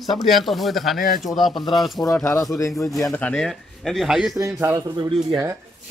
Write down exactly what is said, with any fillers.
सब डिजाइन तुहानूं ये दिखाने हैं चौदह पंद्रह सोलह अठारह सौ रेंज में डिजाइन दिखाने हैं। इनकी हाईएस्ट रेंज अठारह सौ रुपये वीडियो की है।